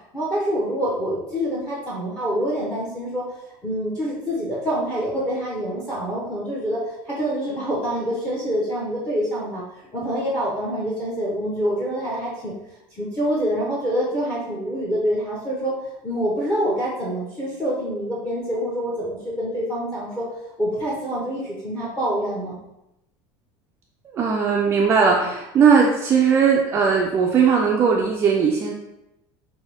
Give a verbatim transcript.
然后，但是我如果我继续跟他讲的话，我有点担心说，嗯，就是自己的状态也会被他影响，然后可能就是觉得他真的就是把我当一个宣泄的这样一个对象吧，然后可能也把我当成一个宣泄的工具，我真的还还挺挺纠结的，然后觉得就还挺无语的对他，所以说，嗯，我不知道我该怎么去设定一个边界，或者说我怎么去跟对方讲说，我不太希望就一直听他抱怨呢？呃，明白了。那其实呃，我非常能够理解你现